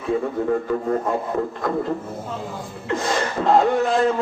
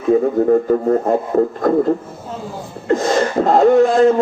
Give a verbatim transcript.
কেন যেন তো মোহাব্বত করো আল্লাহ।